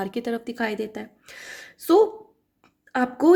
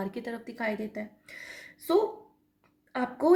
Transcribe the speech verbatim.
की तरफ दिखाई देता है। सो so, आपको